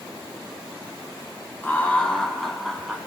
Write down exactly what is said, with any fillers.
(no speech)